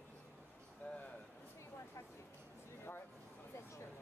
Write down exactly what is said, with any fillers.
Uh, Just so you weren't touching. All right. He said sure.